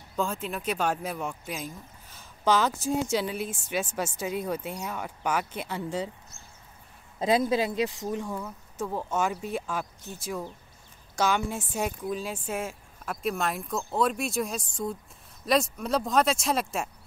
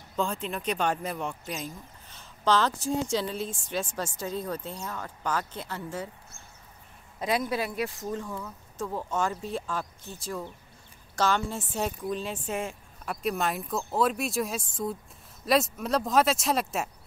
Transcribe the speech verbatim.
बहुत दिनों के बाद मैं वॉक पे आई हूँ। पार्क जो है जनरली स्ट्रेस बस्टर ही होते हैं और पार्क के अंदर रंग बिरंगे फूल हों तो वो और भी आपकी जो कामनेस है, कूलनेस है, आपके माइंड को और भी जो है सूद मतलब मतलब बहुत अच्छा लगता है।